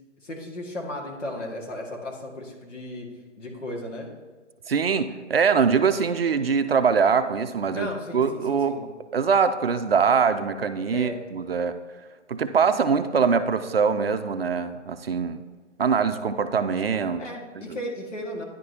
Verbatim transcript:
sempre sentiu chamado, então, né? Essa, essa atração por esse tipo de, de coisa, né? Sim, é, não digo assim de, de trabalhar com isso, mas não, eu, sim, o, sim, sim, o, sim. Exato, curiosidade, mecanismos, é. é, porque passa muito pela minha profissão mesmo, né? Assim, análise de comportamento. É, e que, e que ainda não.